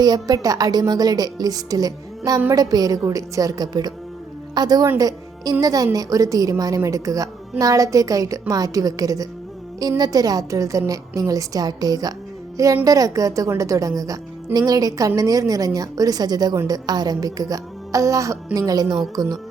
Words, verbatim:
പ്രിയപ്പെട്ട അടിമകളുടെ ലിസ്റ്റിൽ നമ്മുടെ പേര് കൂടി ചേർക്കപ്പെടും. അതുകൊണ്ട് ഇന്ന് തന്നെ ഒരു തീരുമാനമെടുക്കുക. നാളത്തേക്കായിട്ട് മാറ്റിവെക്കരുത്. ഇന്നത്തെ രാത്രിയിൽ തന്നെ നിങ്ങൾ സ്റ്റാർട്ട് ചെയ്യുക. രണ്ട് റക്അത്ത് കൊണ്ട് തുടങ്ങുക. നിങ്ങളുടെ കണ്ണുനീർ നിറഞ്ഞ ഒരു സജദ കൊണ്ട് ആരംഭിക്കുക. അല്ലാഹു നിങ്ങളെ നോക്കുന്നു.